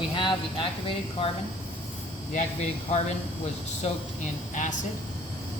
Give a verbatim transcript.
We have the activated carbon. The activated carbon was soaked in acid.